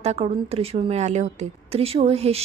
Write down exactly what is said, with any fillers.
माताकडून त्रिशूळ मिळाले होते. त्रिशूळ हे